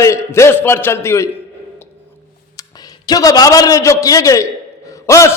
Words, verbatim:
देश पर चलती हुई, क्योंकि बाबर ने जो किए गए और